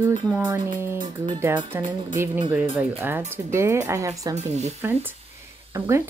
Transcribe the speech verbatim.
Good morning, good afternoon, good evening, wherever you are. Today I have something different. I'm going